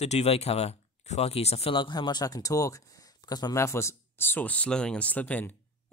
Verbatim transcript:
the duvet cover. Crikey, I feel like how much I can talk because my mouth was sort of slurring and slipping.